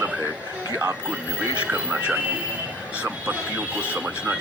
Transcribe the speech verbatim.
मतलब है कि आपको निवेश करना चाहिए, संपत्तियों को समझना